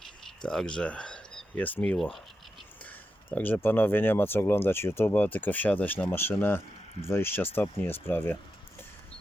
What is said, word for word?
Także jest miło. Także panowie, nie ma co oglądać YouTube'a, tylko wsiadać na maszynę. dwadzieścia stopni jest prawie.